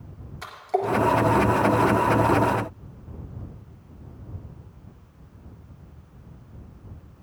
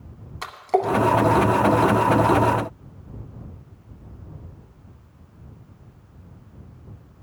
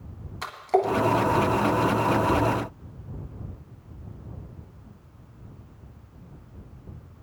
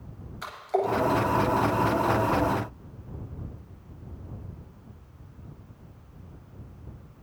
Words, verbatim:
(no speech)